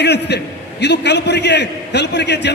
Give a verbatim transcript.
ಇದು ಕಲಬುರಗಿ ಕಲಬುರಗಿ